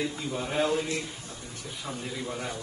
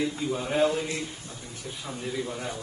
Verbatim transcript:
U R L i ni, a dwi'n ceir rhannu'r U R L